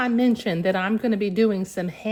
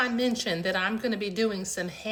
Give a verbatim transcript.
I mentioned that I'm going to be doing some